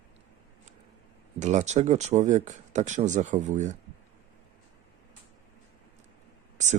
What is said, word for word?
Dlaczego człowiek tak się zachowuje?